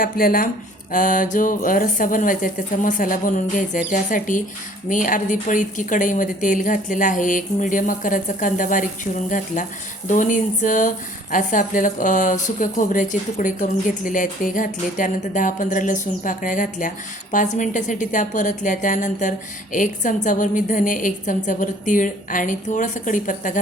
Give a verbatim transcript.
आपल्याला जो रस्सा बनवायचा आहे त्याचा मसाला बनवून घ्यायचा आहे। त्यासाठी मी अर्धी पळी इतकी कढईमध्ये तेल घातलेलं आहे। एक मीडियम आकाराचा कांदा बारीक चिरून घातला, दोन इंच असं आपल्याला सुके खोबऱ्याचे तुकडे करून घेतलेले आहेत ते घातले। त्यानंतर दहा पंधरा लसूण पाकळ्या घातल्या, पाच मिनटासाठी त्या परतल्या। त्यानंतर एक चमचाभर मी धने, एक चमचाभर तीळ आणि थोडासा कढीपत्ता